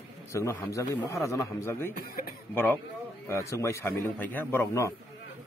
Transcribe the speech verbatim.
जोंनो हामजागै महाराजानो हामजागै borok chungbai sami lungpai kha borok no